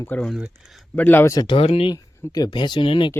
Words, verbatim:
કરવાનું હોય. બદલાવ છે ઢોરની કે ભેંસુને ને કે